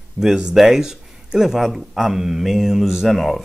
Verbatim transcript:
vezes dez elevado a menos dezenove.